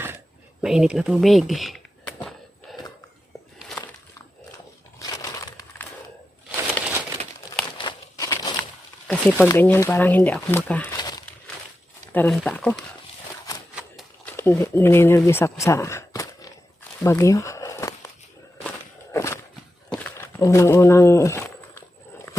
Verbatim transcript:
Mainit na tubig. Kasi pag ganyan parang hindi ako maka taranta ako. Ninenervous ako sa bagyo. Unang-unang